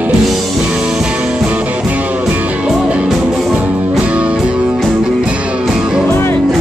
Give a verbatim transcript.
(no speech)